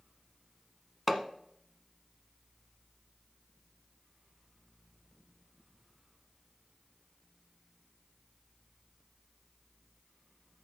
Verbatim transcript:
(no speech)